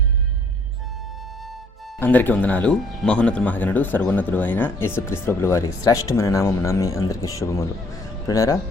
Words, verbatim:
అందరికీ వందనాలు. మహోన్నతుడు మహాగణుడు సర్వోన్నతుడు అయిన యేసుక్రీస్తు ప్రభుల వారి శ్రేష్టమైన నామమున మీ అందరికీ శుభములు. ప్రియులారా,